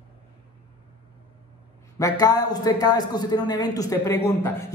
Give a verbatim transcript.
Cada, usted, cada vez que usted tiene un evento, usted pregunta.